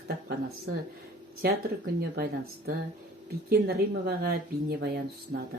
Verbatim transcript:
кітапханасы театр күніне байланысты Бикен Римоваға бейнебаян ұсынады.